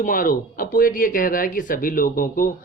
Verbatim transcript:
मारो। अब पोएट ये कह रहा है कि सभी लोगों को